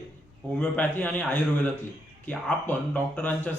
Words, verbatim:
homeopathy आणि आयुर्वेदातली की आपण डॉक्टरांच्या